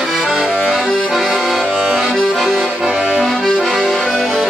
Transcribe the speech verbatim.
(no speech)